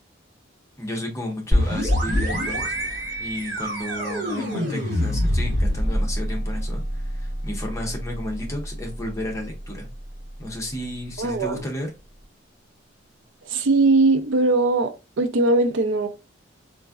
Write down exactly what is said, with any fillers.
Yo soy como mucho a ese tipo de videojuegos. Y cuando me doy cuenta que quizás estoy gastando demasiado tiempo en eso, mi forma de hacerme como el detox es volver a la lectura. No sé si, si a Oh, ti te gusta wow. leer. Sí, pero últimamente no.